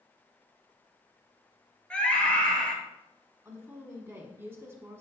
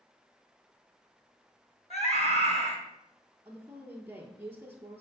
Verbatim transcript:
On the following day, Eustace was